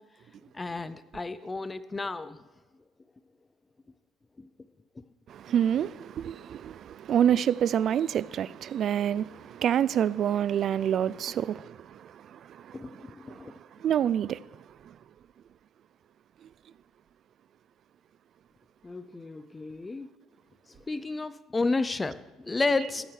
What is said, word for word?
and I own it now. Hmm? Ownership is a mindset, right? When cans are born landlords, so no needed. Okay, okay. Speaking of ownership, let's